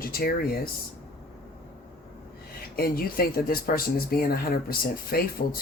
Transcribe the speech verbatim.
Sagittarius, and you think that this person is being one hundred percent faithful